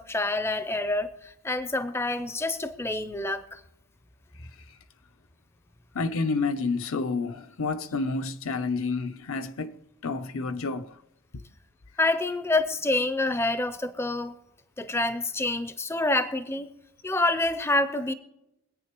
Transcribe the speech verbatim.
trial and error, and sometimes just a plain luck. I can imagine. So, what's the most challenging aspect of your job? I think it's staying ahead of the curve. The trends change so rapidly. You always have to be